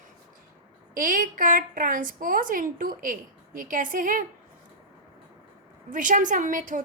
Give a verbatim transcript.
ए का transpose into ए, ये कैसे है? विषम सममित हो